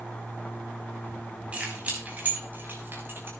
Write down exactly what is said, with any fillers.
(no speech)